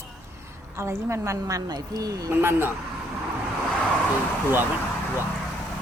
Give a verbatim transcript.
อะไรที่มันมันๆหน่อยพี่มันมันเหรอถั่วไหมถั่ว